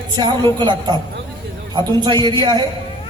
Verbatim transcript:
चार लोक लागतात. हा तुमचा एरिया आहे.